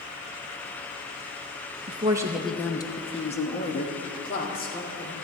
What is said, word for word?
Before she had begun to put things in order, the clock struck her.